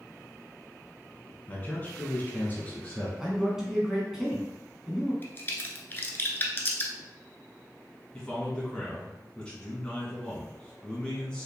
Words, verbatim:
I judge Philly's chance of success. I'm going to be a great king. And you... He followed the crowd, which drew nigh the walls, gloomy and